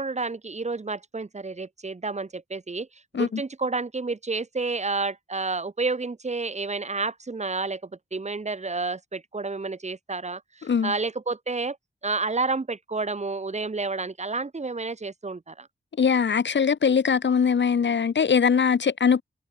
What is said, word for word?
ఉండడానికి ఈరోజు మర్చిపోయింది సరే రేపు చేద్దామని చెప్పేసి హ్మ్. గుర్తుంచుకోవడానికి మీరు చేసే ఆహ్, ఆహ్, ఉపయోగించే ఏవైనా యాప్స్ ఉన్నాయా? లేకపోతే రిమైండర్ ఆహ్, పెట్టుకోవడం ఏమైనా చేస్తారా? హ్మ్. ఆహ్, లేకపోతే ఆహ్, అలారం పెట్టుకోవడము ఉదయం లేవడానికి అలాంటివేమైనా చేస్తూ ఉంటారా? యాహ్! యాక్చువల్‌గా పెళ్లి కాకముందు ఏమైంది అంటే ఏదన్నా చె అను